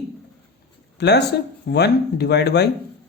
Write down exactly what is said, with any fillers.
plus one divide by